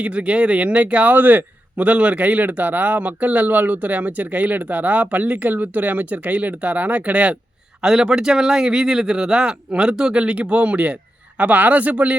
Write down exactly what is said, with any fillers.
இருக்கேன். இதை என்னைக்காவது முதல்வர் கையில் எடுத்தாரா, மக்கள் நல்வாழ்வுத்துறை அமைச்சர் கையில் எடுத்தாரா, பள்ளிக்கல்வித்துறை அமைச்சர் கையில் எடுத்தாரானா கிடையாது. அதில் படித்தவன்லாம் இங்கே வீதியில் திடுறதா, மருத்துவக் கல்விக்கு போக முடியாது. அப்போ அரசு பள்ளி